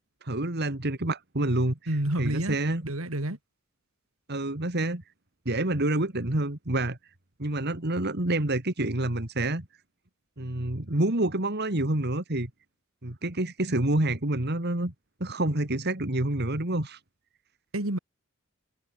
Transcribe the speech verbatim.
thử lên trên cái mặt của mình luôn, Ừm, hợp thì nó lý á, sẽ được á, được á. ừ, nó sẽ dễ mà đưa ra quyết định hơn. Và nhưng mà nó nó nó đem về cái chuyện là mình sẽ, ừm, muốn mua cái món đó nhiều hơn nữa thì, ừm, cái cái cái sự mua hàng của mình nó nó nó nó không thể kiểm soát được nhiều hơn nữa, đúng hông? Ê, nhưng mà